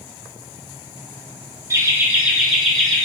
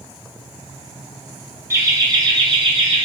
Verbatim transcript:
(no speech)